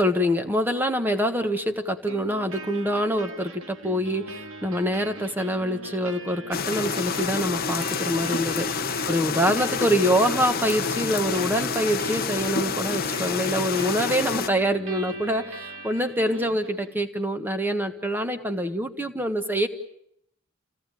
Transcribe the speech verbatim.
சொல்றீங்க. முதல்ல நம்ம ஏதாவது ஒரு விஷயத்த கத்துக்கணும்னா, அதுக்குண்டான ஒருத்தர்கிட்ட போயி, நம்ம நேரத்த செலவழிச்சு, அதுக்கு ஒரு கட்டணம் செலுத்தி தான் நம்ம பார்த்துக்கிற மாரி இருந்தது. ஒரு உதாரணத்துக்கு ஒரு யோகா பயிற்சி, இல்ல ஒரு உடல் பயிற்சியே செய்யணும்னு கூட வச்சுக்கோங்களேன். இல்ல ஒரு உணவே நம்ம தயாரிக்கணும்னா கூட, ஒண்ணு தெரிஞ்சவங்க கிட்ட கேட்கணும். நெறைய நாட்கள். ஆனா இப்ப அந்த YouTubeன்னு ஒண்ணு செய